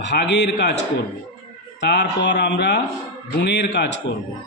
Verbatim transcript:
ভাগের কাজ করব, তারপর আমরা গুণের কাজ করব।